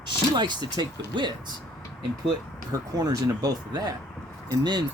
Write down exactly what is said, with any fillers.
She likes to take the widths and put her corners into both of that. And then